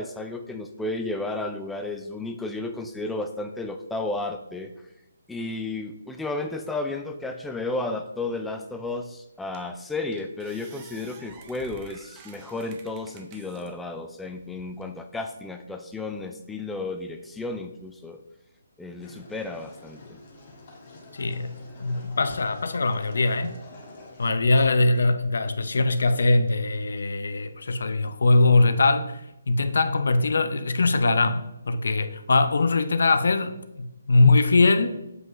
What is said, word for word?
Es algo que nos puede llevar a lugares únicos. Yo lo considero bastante el octavo arte. Y últimamente estaba viendo que H B O adaptó The Last of Us a serie, pero yo considero que el juego es mejor en todo sentido, la verdad. O sea, en, en cuanto a casting, actuación, estilo, dirección incluso, eh, le supera bastante. Sí, pasa, pasa con la mayoría, ¿eh? La mayoría de la- de las versiones que hacen de, pues eso, de videojuegos y tal, intentan convertirlo, es que no se aclaran, porque bueno, unos lo intentan hacer muy fiel